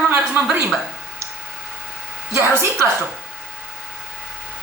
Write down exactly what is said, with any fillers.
harus memberi, Mbak. Ya harus ikhlas dong.